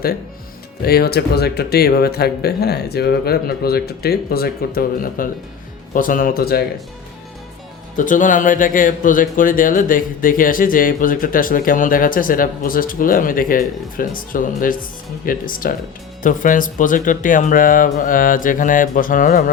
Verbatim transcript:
তো এই হচ্ছে প্রজেক্টরটি, এভাবে থাকবে। হ্যাঁ, যেভাবে করে আপনার প্রজেক্টরটি প্রজেক্ট করতে পারবেন আপনার পছন্দ মতো জায়গায়। তো চলুন আমরা এটাকে প্রজেক্ট করে দেওয়ালে দেখে আসি যে এই প্রজেক্টরটা আসলে কেমন দেখাচ্ছে, সেটা প্রসেসগুলো আমি দেখে ফ্রেন্ডস। চলুন লেটস গেট স্টার্টেড। তো ফ্রেন্ডস, প্রজেক্টরটি আমরা যেখানে বসানোর আমরা